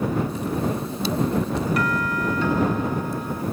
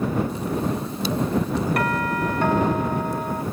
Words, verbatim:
(no speech)